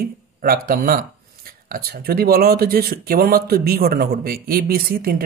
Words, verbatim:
রাখতাম না। আচ্ছা, যদি বলা হতো যে কেবলমাত্র বি ঘটনা ঘটবে, এ বি সি তিনটে